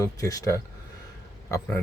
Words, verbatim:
চেষ্টা আপনার